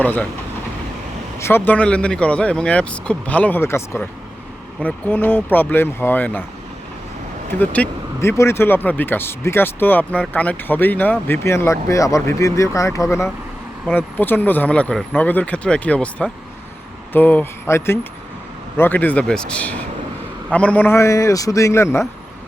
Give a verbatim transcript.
করা যায়, সব ধরনের লেনদেনই করা যায় এবং অ্যাপস খুব ভালোভাবে কাজ করে, মানে কোনো প্রবলেম হয় না। কিন্তু ঠিক বিপরীত হলো আপনার বিকাশ। বিকাশ তো আপনার কানেক্ট হবেই না, ভিপিএন লাগবে, আবার ভিপিএন দিয়েও কানেক্ট হবে না, মানে প্রচণ্ড ঝামেলা করে। নগদের ক্ষেত্রে একই অবস্থা। তো I think rocket is the best. আমার মনে হয় শুধু ইংল্যান্ড না,